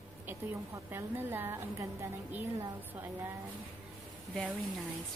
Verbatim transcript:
Ito yung hotel nila. Ang ganda ng ilaw. So, ayan. Very nice.